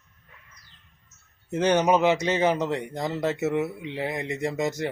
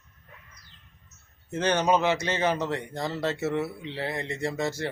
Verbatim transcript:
ഇത് നമ്മളെ ബാക്കിലേക്ക് കാണുന്നത് ഞാൻ ഉണ്ടാക്കിയൊരു ലിഥിയം ബാറ്ററിയാണ്.